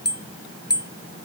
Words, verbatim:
(no speech)